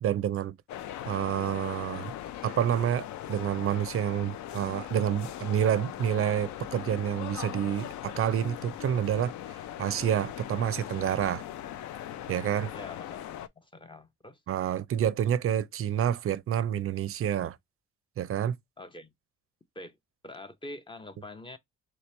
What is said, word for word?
dan dengan uh, apa namanya dengan manusia yang uh, dengan nilai-nilai pekerjaan yang bisa diakalin itu kan adalah Asia, terutama Asia Tenggara, ya kan? Ya, terus? Uh, itu jatuhnya ke Cina, Vietnam, Indonesia, ya kan? Oke, baik. Berarti anggapannya